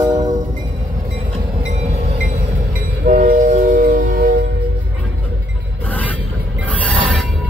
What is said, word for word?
(no speech)